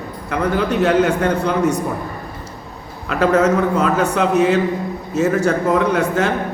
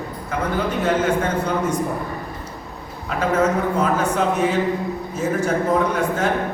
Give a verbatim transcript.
సంబంధం కాబట్టి ఈ వాల్యూ లెస్ దాన్ ఎప్సిలాన్ తీసుకోండి. అంటే అప్పుడు ఏమైంది మనకి మాడ్యులస్ ఆఫ్ ఏ ఏ చెప్పుకోవాలి లెస్ దాన్